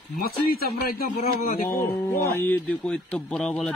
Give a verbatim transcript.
मछली तो हमरा इतना बड़ा वाला देखो। ये देखो इतना बड़ा वाला